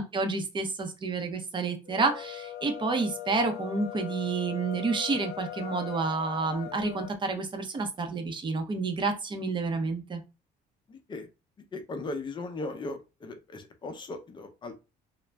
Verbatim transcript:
anche oggi stesso a scrivere questa lettera e poi spero comunque di, mhmm, riuscire in qualche modo a mhmm, a ricontattare questa persona, a starle vicino. Quindi grazie mille veramente. Di che, di che, quando hai bisogno io, e beh, e se posso ti do al